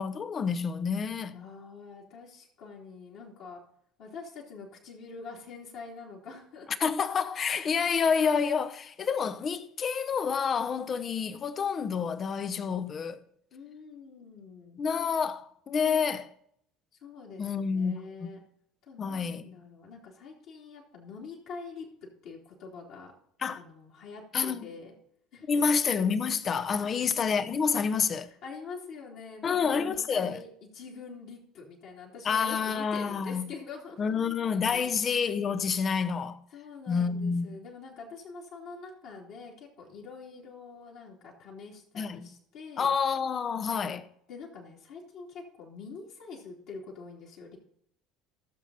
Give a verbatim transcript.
あ、どうなんでしょうね。ああ、確かになんか、私たちの唇が繊細なのか。いやいやいやいや。え、でも日系のは本当にほとんどは大丈夫うーん。な、ね、そうですうん、ね。と、なんはい。だろう。なんか最近やっぱ飲み会リップっていう言葉が、ああ、の、流行ってあの、て、見ましたよ、見ました。あの、インスタで。あります、あります。ありますよね。うん、なんかあります。本当に一軍リップみたいな、私もよく見てるんですあけど。あ、うん、大事、色落ちしないの。そううなんです。ん、でもなんか私もその中で結構いろいろなんか試したはい。りして、ああ、はい。で、なんかね、最近結構ミニサイズ売ってること多いんですよ。リ